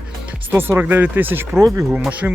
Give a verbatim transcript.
сто сорок дев'ять тисяч пробігу, машина